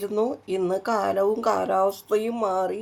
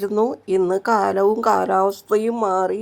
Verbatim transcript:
ഇന്ന് കാലവും കാലാവസ്ഥയും മാറി